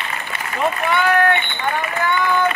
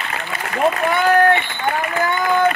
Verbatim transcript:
Go, boys! Parang yan!